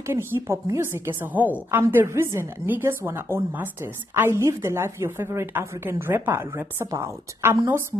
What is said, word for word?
hip-hop music as a whole. I'm the reason niggas wanna own masters. I live the life your favorite African rapper raps about. I'm no small